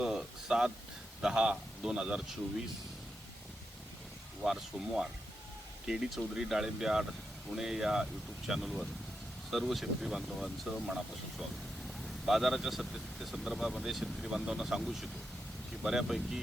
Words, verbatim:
सात दहा दोन हजार चोवीस वार सोमवार के डी चौधरी डाळिंबे यार्ड पुणे या यूट्यूब चॅनलवर सर्व शेतकरी बांधवांचं मनापासून स्वागत. बाजाराच्या सत्यतेसंदर्भामध्ये शेतकरी बांधवांना सांगू इच्छितो की बऱ्यापैकी